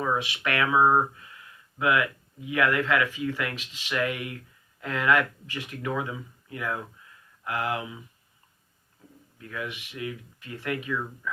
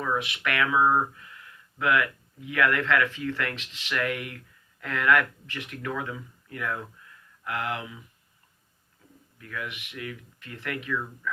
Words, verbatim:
or a spammer, but yeah, they've had a few things to say, and I just ignore them, you know, um, because if you think you're